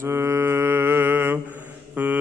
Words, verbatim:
Uh...